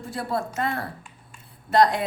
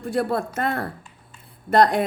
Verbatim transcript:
Podia botar da, é,